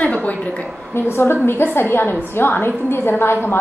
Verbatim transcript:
போயிட்டு இருக்கு. நீங்க சொல்றது மிக சரியான விஷயம். அனைத்து இந்திய ஜனநாயக